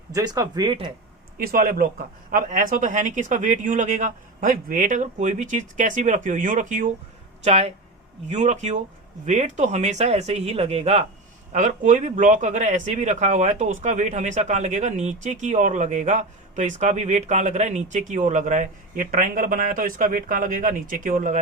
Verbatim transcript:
जो इसका वेट है इस वाले ब्लॉक का, अब ऐसा तो है नहीं कि इसका वेट यूं लगेगा भाई। वेट अगर कोई भी चीज़ कैसी भी रखी हो, यूं रखी हो चाहे यूं रखी हो, वेट तो हमेशा ऐसे ही लगेगा। अगर कोई भी ब्लॉक अगर ऐसे भी रखा हुआ है तो उसका वेट हमेशा कहाँ लगेगा, नीचे की ओर लगेगा। तो इसका भी वेट कहाँ लग रहा है, नीचे की ओर लग रहा है। ये ट्रायंगल बनाया था, इसका वेट कहाँ लगेगा, नीचे की ओर लगा